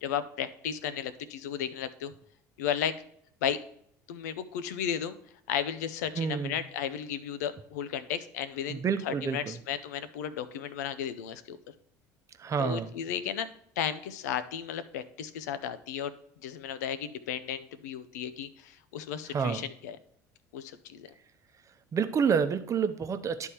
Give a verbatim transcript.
जब आप प्रैक्टिस करने लगते हो, चीज़ों को देखने लगते हो, यू आर लाइक भाई तुम मेरे को कुछ भी दे दो, I will just search in a hmm, minute, I will give you the whole context and with in बिल्कुल, थर्टी मिनट्स बिल्कुल। मैं तुम्हें ना पूरा डॉक्यूमेंट बना के दे दूँगा इसके ऊपर। तो वो हाँ, चीज़ एक है ना, टाइम के साथ ही मतलब प्रैक्टिस के साथ आती है, और जैसे मैंने बताया कि डिपेंडेंट भी होती है कि उस वक़्त हाँ। सिचुएशन क्या है, वो सब चीज़ें हैं। बिल्कुल, बिल्कुल, बहुत अच्छी